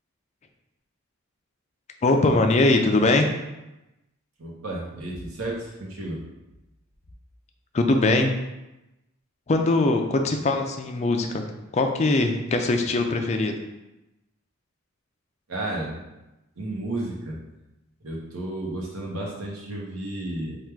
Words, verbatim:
Opa, mano, e aí, tudo bem? Opa, e aí, tudo certo contigo? Tudo bem. Quando, quando se fala assim em música, qual que, que é seu estilo preferido? Cara, em música, eu tô gostando bastante de ouvir.